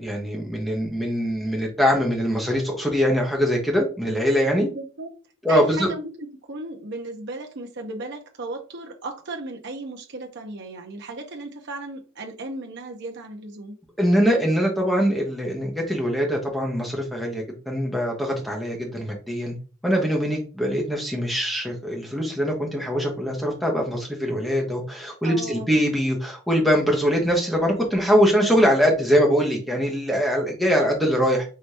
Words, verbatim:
يعني من ال من من الدعم من المصاريف تقصدي يعني أو حاجة زي كده، من العيلة يعني؟ بالضبط، آه أي حاجة بالضبط. ممكن تكون بالنسبة لك مسببة لك توتر أكتر من أي مشكلة تانية، يعني الحاجات اللي أنت فعلًا قلقان منها زيادة عن اللزوم. إن أنا إن أنا طبعًا ال إن جات الولادة طبعًا مصاريفها غالية جدًا، ب ضغطت عليّا جدًا ماديًا، وأنا بيني وبينِك ب لقيت نفسي مش الفلوس اللي أنا كنت محوّشها كلّها صرفتها بقى في مصاريف الولادة و ولبس آه. البيبي والبامبرز، ولقيت نفسي طب أنا كنت محوّش أنا شغلي على قدّي زي ما باقول لِك، يعني ال ال جاي على قد اللي رايح.